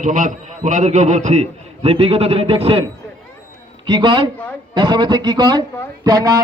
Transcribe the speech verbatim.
সমাজ ওনাদেরকেও বলছি যে বিগত দিনে দেখছেন কি কয় এসএমএতে কি কয় ট্যাঙ্গা